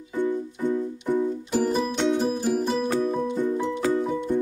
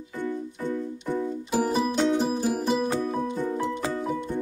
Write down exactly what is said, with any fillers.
(no speech)